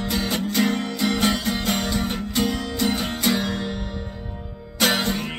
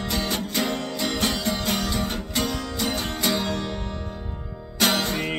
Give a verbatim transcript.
(no speech)